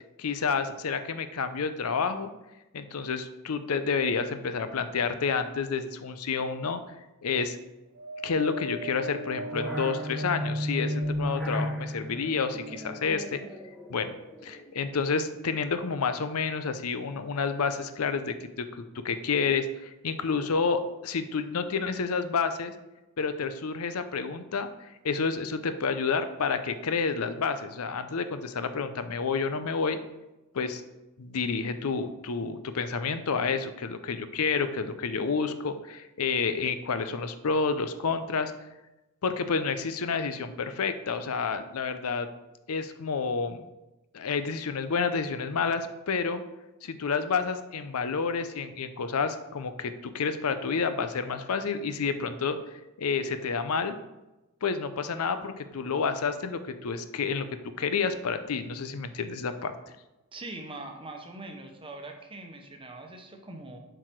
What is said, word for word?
quizás, ¿será que me cambio de trabajo? Entonces tú te deberías empezar a plantearte antes de un sí o un no, es qué es lo que yo quiero hacer, por ejemplo, en dos, tres años, si ese nuevo trabajo me serviría o si quizás este. Bueno, entonces teniendo como más o menos así un, unas bases claras de que tú, tú qué quieres, incluso si tú no tienes esas bases, pero te surge esa pregunta, eso, es, eso te puede ayudar para que crees las bases. O sea, antes de contestar la pregunta, ¿me voy o no me voy? Pues dirige tu, tu, tu pensamiento a eso, qué es lo que yo quiero, qué es lo que yo busco, eh, eh, cuáles son los pros, los contras, porque pues no existe una decisión perfecta. O sea, la verdad es como, hay decisiones buenas, decisiones malas, pero si tú las basas en valores y en, y en cosas como que tú quieres para tu vida, va a ser más fácil. Y si de pronto eh, se te da mal, pues no pasa nada porque tú lo basaste en lo que tú, es que, en lo que tú querías para ti. No sé si me entiendes esa parte. Sí, ma- más o menos. Ahora que mencionabas esto como